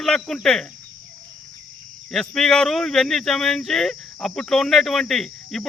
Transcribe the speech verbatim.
లాక్కుంటే SP గారు ఇవన్నీ సంబంధించి అప్పట్లో ఉన్నటువంటి ఇప్పుడు